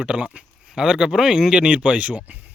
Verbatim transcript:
விட்டுறலாம். அதற்கப்புறம் இங்கே நீர் பாய்ச்சுவோம்.